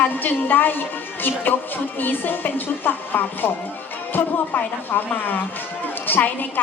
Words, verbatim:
การจึงได้หยิบยกชุดนี้ซึ่งเป็นชุดตักบาตรของทั่วๆไปนะคะมาใช้ในการ